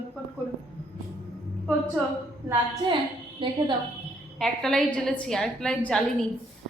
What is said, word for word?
করছো লাগছে রেখে দাও। একটা লাইট জ্বেলেছি, আরেকটা লাইট জ্বালিনি।